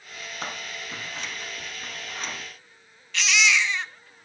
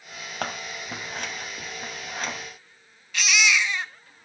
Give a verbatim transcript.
(no speech)